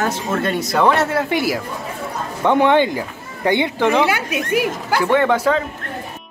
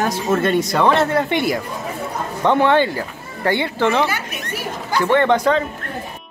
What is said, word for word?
Las organizadoras de la feria. Vamos a verla. ¿Está abierto, no? Adelante, sí. ¿Se puede pasar?